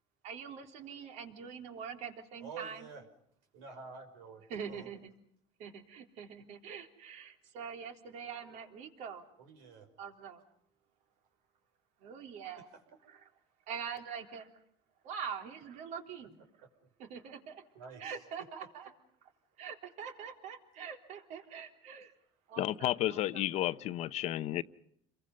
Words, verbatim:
Are you listening and doing the work at the same Oh time? yeah, you know how I do it. Oh, So yesterday I met Rico oh yeah. also. Oh yeah. And I was like, uh, wow, he's good looking. Nice. Don't pump Awesome, his uh, awesome. ego up too much, Shang.